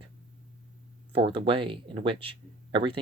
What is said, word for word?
for the way in which everything